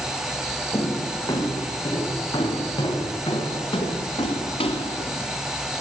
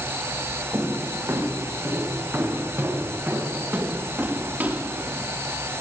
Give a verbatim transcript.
(no speech)